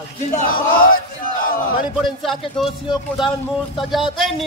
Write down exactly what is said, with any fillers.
जिंदाबाद। मणिपुर हिंसा के दोषियों को उदाहरण मूल सजा देनी